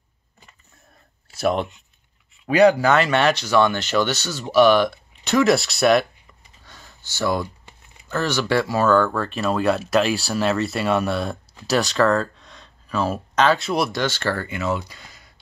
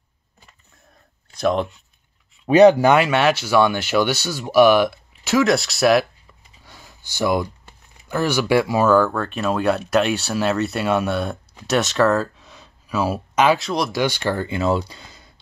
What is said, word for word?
So, we had nine matches on this show. This is a two-disc set. So, there's a bit more artwork. You know, we got dice and everything on the disc art. You know, actual disc art, you know.